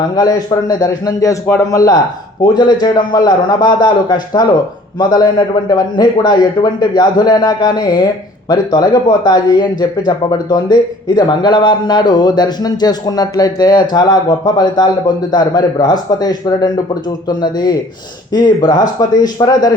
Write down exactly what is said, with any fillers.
మంగళేశ్వరుణ్ణి దర్శనం చేసుకోవడం వల్ల, పూజలు చేయడం వల్ల రుణబాధాలు, కష్టాలు మొదలైనటువంటివన్నీ కూడా ఎటువంటి వ్యాధులైనా కానీ మరి తొలగిపోతాయి అని చెప్పి చెప్పబడుతోంది. ఇది మంగళవారం నాడు దర్శనం చేసుకున్నట్లయితే చాలా గొప్ప ఫలితాలను పొందుతారు. మరి బృహస్పతీశ్వరుడు అండి ఇప్పుడు చూస్తున్నది. ఈ బృహస్పతీశ్వర దర్శనం